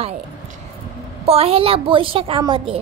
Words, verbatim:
পহেলা বৈশাখ আমাদের।